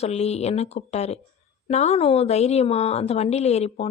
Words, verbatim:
சொல்லி என்னை கூப்பிட்டாரு. நானும் தைரியமாக அந்த வண்டியில் ஏறி போனேன்.